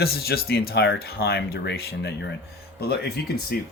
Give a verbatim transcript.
This is just the entire time duration that you're in. But look, if you can see,